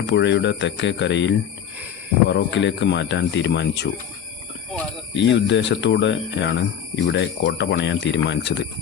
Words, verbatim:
പുഴയുടെ തെക്കേക്കരയിൽ ഫറോക്കിലേക്ക് മാറ്റാൻ തീരുമാനിച്ചു. ഈ ഉദ്ദേശത്തോടെയാണ് ഇവിടെ കോട്ട പണിയാൻ തീരുമാനിച്ചത്.